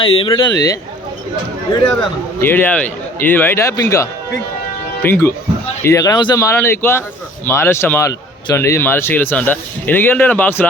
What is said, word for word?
ఇది ఏం రేట్ అండి? ఏడు యాభై. ఇది వైటా పింకా? పింక్. ఇది ఎక్కడ వస్తే మాల్ అనేది ఎక్కువ? మహారాష్ట్ర మాల్. చూడండి ఇది మహారాష్ట్రకి వెళ్తా అంట. ఎన్ని కేజీలు ఉంటాయి బాక్స్ రా?